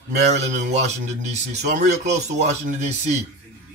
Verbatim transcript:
Maryland and Washington, D C So I'm real close to Washington, D C